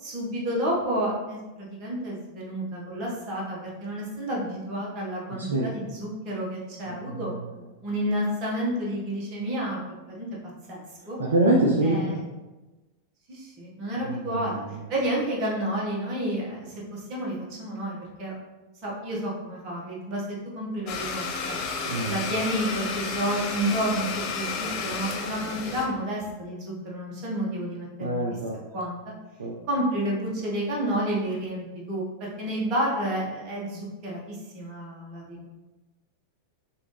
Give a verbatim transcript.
Subito dopo è s praticamente svenuta, collassata, perché non essendo abituata alla quantità Sì. di zucchero che c'è, ha avuto un innalzamento di glicemia p praticamente pazzesco. Ma veramente sì? Ehm sì, sì, non era Mamma abituata. mia. Vedi anche i cannoli, noi, ehm, se possiamo li facciamo noi, perché sa io so come farli. Basta che tu compri la ricetta, la Mh. tieni qualche gio un giorno sotto il zucchero, ma una quantità modesta di zucchero, non c'è il motivo di metterne Eh, chissà infatti. quanta. Eh. Compri le bucce dei cannoli e li riempi tu, perché nei bar è è zuccheratissima la rico